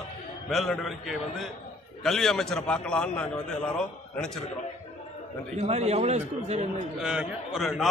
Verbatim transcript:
மேல் நடவடிக்கை வந்து கல்வி அமைச்சரை பார்க்கலான்னு நாங்கள் வந்து எல்லாரும் நினைச்சிருக்கிறோம். நன்றி. ஒரு